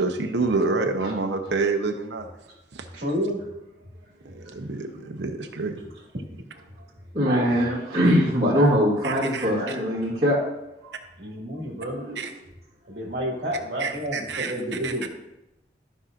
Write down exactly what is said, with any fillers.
She do look right on her page looking nice. Mm-hmm. Yeah, that bit, that bit straight. Man, but them hoes fine as fuck. I don't even care. You move, bro. I get my cut, but I want to